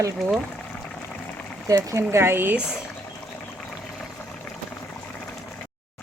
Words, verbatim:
ফেলবো। দেখেন গাইস,